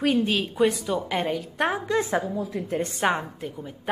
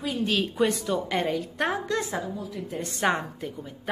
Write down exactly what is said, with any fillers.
Quindi questo era il tag, è stato molto interessante come tag.